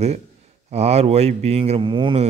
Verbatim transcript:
RY பிங்கிற மூணு